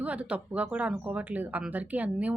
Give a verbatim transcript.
అది తప్పుగా కూడా అనుకోవట్లేదు. అందరికీ అన్నీ